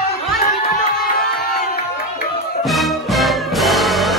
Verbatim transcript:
(no speech)